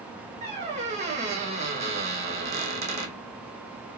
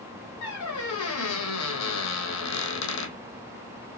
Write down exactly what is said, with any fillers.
(no speech)